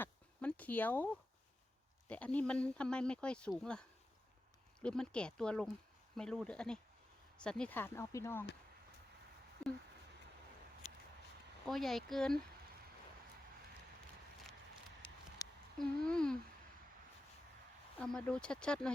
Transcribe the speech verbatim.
ากมันเขียวแต่อันนี้มันทำไมไม่ค่อยสูงล่ะหรือมันแก่ตัวลงไม่รู้เด้ออันนี้สันนิษฐานเอาพี่น้องโอ้ใหญ่เกินอืมเอามาดูชัดๆหน่อย